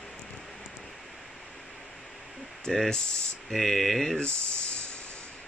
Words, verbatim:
This is